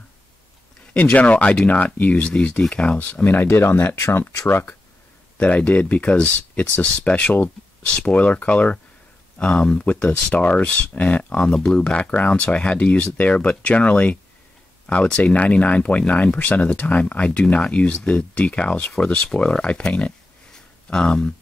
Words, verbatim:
In general, I do not use these decals. I mean, I did on that Trump truck that I did because it's a special spoiler color um, with the stars on the blue background, so I had to use it there. But generally, I would say ninety-nine point nine percent of the time, I do not use the decals for the spoiler. I paint it. Um,